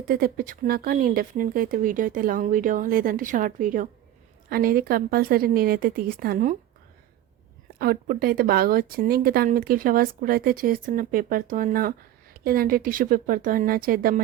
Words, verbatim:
అయితే తెప్పించుకున్నాక నేను డెఫినెట్గా అయితే వీడియో అయితే లాంగ్ వీడియో లేదంటే షార్ట్ వీడియో అనేది కంపల్సరీ నేనైతే తీస్తాను. అవుట్పుట్ అయితే బాగా వచ్చింది. ఇంకా దాని మీదకి ఫ్లవర్స్ కూడా అయితే చేస్తున్న పేపర్తో అన్నా లేదంటే టిష్యూ పేపర్తో అన్నా చేద్దామని